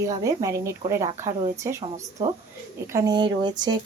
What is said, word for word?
এইভাবে ম্যারিনেট করে রাখা রয়েছে সমস্ত। এখানে রয়েছে